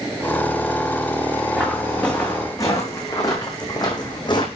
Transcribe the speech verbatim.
(no speech)